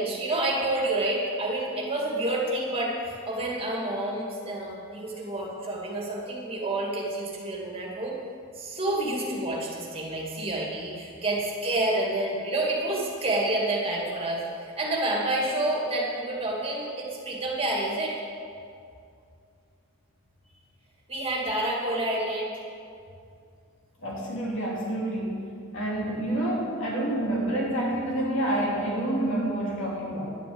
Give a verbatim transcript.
You know, I told you, right? I mean, it was a weird thing, but uh, when our moms uh, used to go out shopping or something, we all kids used to be alone at home. So we used to watch this thing like C I D, get scared, and then, you know, it was scary at that time for us. And the vampire show that we were talking, it's Pritam Pyari, is it? We had Dara Kola in it. Absolutely, absolutely. And you know, I don't remember exactly, but then yeah, I, I do remember what you're talking about.